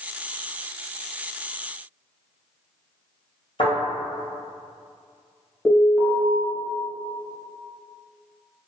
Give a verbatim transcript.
(no speech)